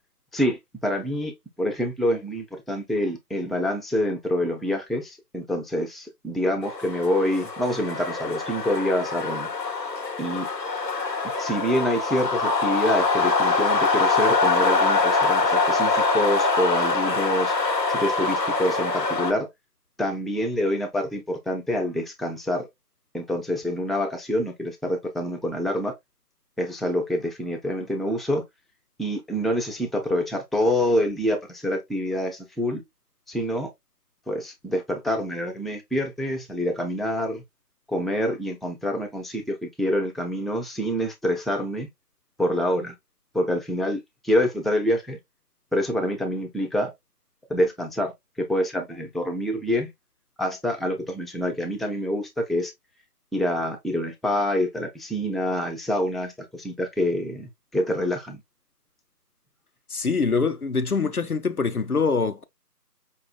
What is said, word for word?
Sí, para mí, por ejemplo, es muy importante el, el balance dentro de los viajes. Entonces, digamos que me voy, vamos a inventarnos algo, cinco días a Roma. Y si bien hay ciertas actividades que definitivamente quiero hacer, como ver algunos restaurantes específicos o algunos sitios turísticos en particular, también le doy una parte importante al descansar. Entonces, en una vacación no quiero estar despertándome con alarma. Eso es algo que definitivamente no uso. Y no necesito aprovechar todo el día para hacer actividades a full, sino pues despertarme, a la hora que me despierte, salir a caminar, comer y encontrarme con sitios que quiero en el camino sin estresarme por la hora. Porque al final quiero disfrutar el viaje, pero eso para mí también implica descansar, que puede ser desde dormir bien hasta a lo que tú has mencionado, que a mí también me gusta, que es ir a, ir a un spa, irte a la piscina, al sauna, estas cositas que, que te relajan. Sí, luego, de hecho, mucha gente, por ejemplo,